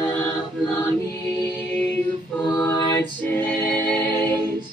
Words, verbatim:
longing for change.